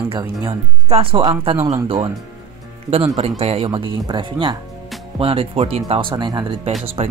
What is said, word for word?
gawin yon. Kaso ang tanong lang doon, ganun pa rin kaya yung magiging presyo niya? one hundred fourteen thousand nine hundred pesos pa rin